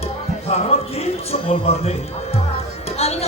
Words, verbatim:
আমার কিচ্ছু বলবার নেই। আমি